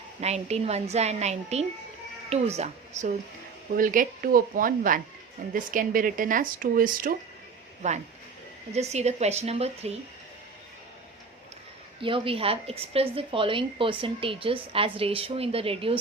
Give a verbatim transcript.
nineteen ones and nineteen twos. So we will get two upon one, and this can be written as two is to one. Just see the question number three. Here we have express the following percentages as ratio in the reduced